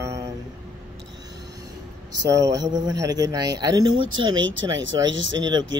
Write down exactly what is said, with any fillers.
Um, so I hope everyone had a good night. I didn't know what to make tonight, so I just ended up getting